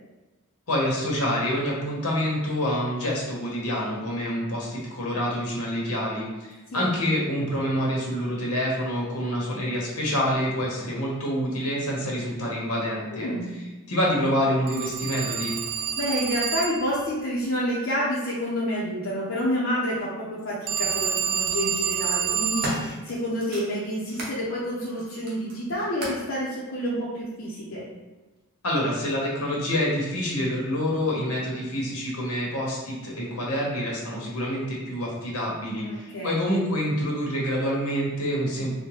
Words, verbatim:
Puoi associare ogni appuntamento a un gesto quotidiano, come un post-it colorato vicino alle chiavi. Sì. Anche un promemoria sul loro telefono con una suoneria speciale può essere molto utile senza risultare invadente. Mm. Ti va di provare uno di questi metodi? Beh, in realtà i post-it vicino alle chiavi secondo me aiutano, però mia madre fa proprio fatica con la tecnologia in generale, quindi secondo te è meglio insistere poi con soluzioni digitali o restare su quelle un po' più fisiche? Allora, se la tecnologia è difficile per loro, i metodi fisici come post-it e quaderni restano sicuramente più affidabili. Ok. Puoi comunque introdurre gradualmente un semplice